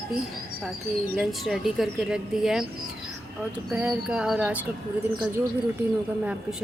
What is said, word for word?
बाकी lunch ready करके रख दिया है और दोपहर का और आज का पूरे दिन का जो भी रूटीन होगा मैं आपके